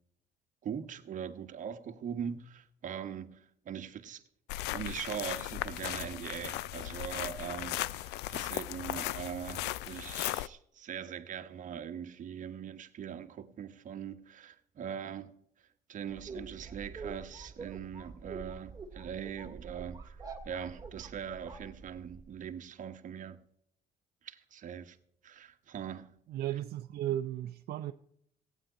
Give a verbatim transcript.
gut oder gut aufgehoben. Ähm, und ich würde und ich schaue auch super gerne N B A. Also ähm, deswegen äh, würde ich sehr, sehr gerne mal irgendwie mir ein Spiel angucken von äh, den Los Angeles Lakers in äh, L A oder ja, das wäre auf jeden Fall ein Lebenstraum von mir. Safe. Ha. Ja, das ist ähm, spannend.